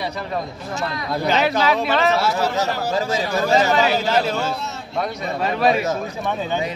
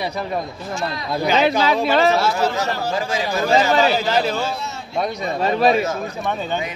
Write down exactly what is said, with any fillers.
बावीस हजार